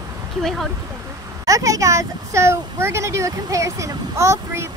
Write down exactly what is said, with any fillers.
Can we hold it together? Okay guys, so we're gonna do a comparison of all three of